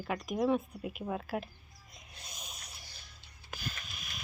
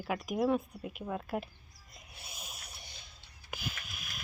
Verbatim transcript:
काढते मस्तपैकी वर काढ.